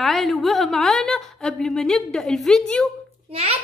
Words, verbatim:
تعالوا بقى معانا قبل ما نبدأ الفيديو.